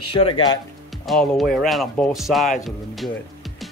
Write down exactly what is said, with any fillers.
Should have got all the way around on both sides, would have been good.